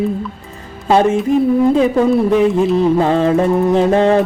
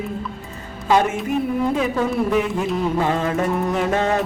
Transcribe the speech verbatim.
അറിവിന്റെ പൊൻവയിൽ നാളങ്ങളാ